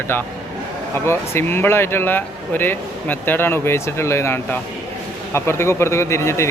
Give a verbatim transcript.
കേട്ടോ. അപ്പോൾ സിമ്പിളായിട്ടുള്ള ഒരു മെത്തേഡാണ് ഉപയോഗിച്ചിട്ടുള്ളത് എന്നാണ് കേട്ടോ. അപ്പുറത്തേക്കും ഇപ്പുറത്തേക്കും തിരിഞ്ഞിട്ട്